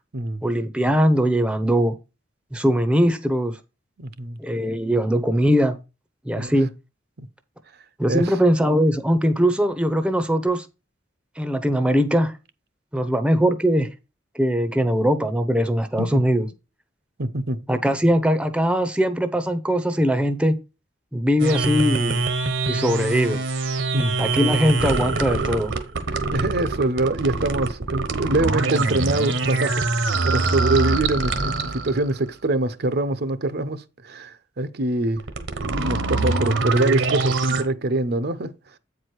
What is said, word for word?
uh-huh. o limpiando, llevando suministros, uh-huh. eh, llevando comida y así. Yo siempre he pensado eso, aunque incluso yo creo que nosotros en Latinoamérica nos va mejor que, que, que en Europa, ¿no crees? O en Estados Unidos. Acá, sí, acá, acá siempre pasan cosas y la gente vive así y, y sobrevive. Aquí la gente aguanta de todo. Eso es verdad, y estamos levemente entrenados para, para sobrevivir en situaciones extremas, querramos o no querramos. Aquí nos pasa por, por varias cosas sin querer queriendo, ¿no?